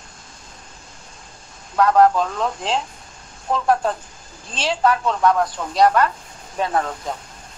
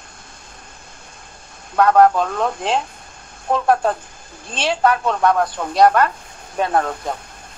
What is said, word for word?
বাবা বলল যে কলকাতা গিয়ে তারপর বাবার সঙ্গে আবার বেনারস যাব।